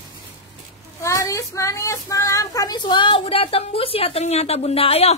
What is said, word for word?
Laris manis malam Kamis. Wow, udah tembus ya ternyata Bunda. Ayo